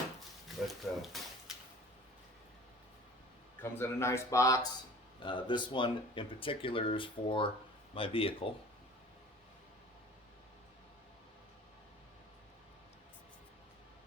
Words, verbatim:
But uh, comes in a nice box. Uh, this one in particular is for my vehicle.